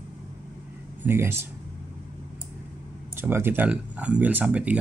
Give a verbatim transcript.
Ini guys, coba kita ambil sampai tiga